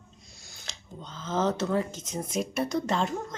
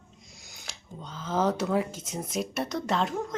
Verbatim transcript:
wow, তোমার kitchen সেটটা তো দারুণ